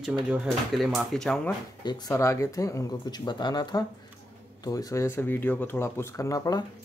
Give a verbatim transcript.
में जो है उनके लिए माफ़ी चाहूँगा। एक सर आगे थे, उनको कुछ बताना था तो इस वजह से वीडियो को थोड़ा पुश करना पड़ा।